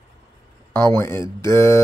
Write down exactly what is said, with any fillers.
I went in depth.